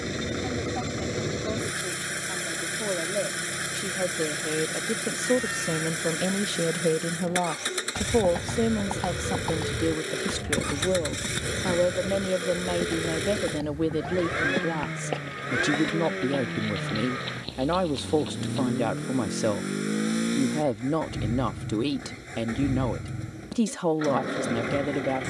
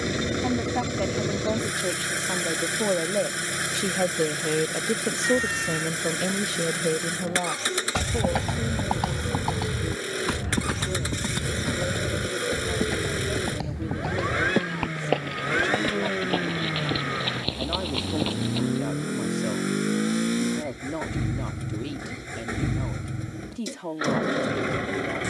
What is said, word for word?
And the fact that having gone to church the Sunday before they left, she had there heard a different sort of sermon from any she had heard in her life. Before, sermons had something to do with the history of the world. However, many of them may be no better than a withered leaf in the glass. But you would not be open with me, and I was forced to find out for myself. You had not enough to eat, and you know it. His whole life is now gathered about